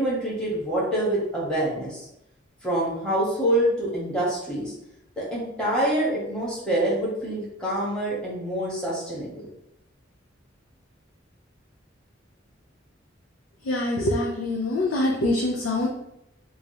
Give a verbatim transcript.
treated water with awareness, from household to industries, the entire atmosphere would feel calmer and more sustainable. Yeah, exactly. You know, that patient sound